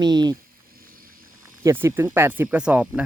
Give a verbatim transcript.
มีเจ็ดสิบถึงแปดสิบกระสอบนะ